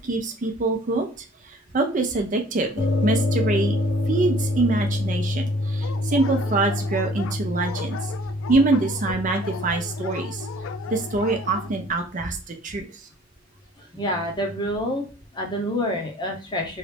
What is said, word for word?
keeps people hooked. Hope is addictive. Mystery feeds imagination. Simple frauds grow into legends. Human design magnifies stories. The story often outlasts the truth. Yeah, the rule, uh, the lure of treasure